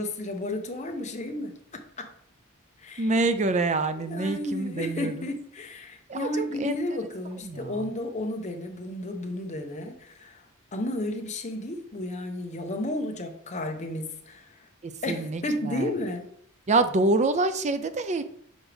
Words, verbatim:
Burası laboratuvar mı şey mi? Neye göre yani? Neyi kimi deneyelim? Ya çok Yani bir dene bakalım enteresan işte ya. onda onu dene, bunda bunu dene. Ama öyle bir şey değil bu yani yalama olacak kalbimiz. Değil Kesinlikle. mi? Ya doğru olan şeyde de hep